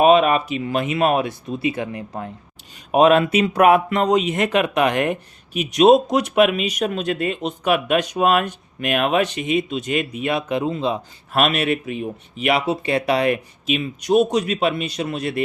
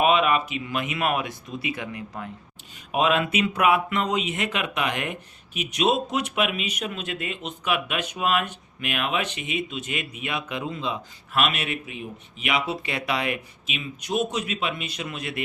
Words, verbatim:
और आपकी महिमा और स्तुति करने पाएं। और अंतिम प्रार्थना वो यह करता है कि जो कुछ परमेश्वर मुझे दे उसका दशवांश मैं अवश्य ही तुझे दिया करूँगा। हाँ मेरे प्रियो, याकूब कहता है कि जो कुछ भी परमेश्वर मुझे दे